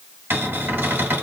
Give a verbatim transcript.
(no speech)